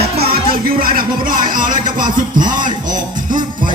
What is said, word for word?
มาถึงคิวรายดับมาได้เอาแล้วจังหวะสุดท้ายออกข้างไป